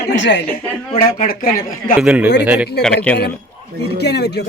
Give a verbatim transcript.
മനസ്സിലായില്ലേ? ഇവിടെ കിടക്കാനേ പറ്റില്ല.